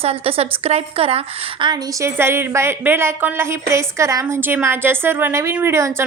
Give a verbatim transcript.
असाल तर सबस्क्राईब करा आणि शेजारील बेल आयकॉनलाही प्रेस करा म्हणजे माझ्या सर्व नवीन व्हिडिओंचा